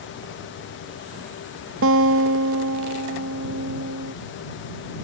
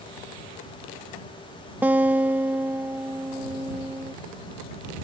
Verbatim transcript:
(no speech)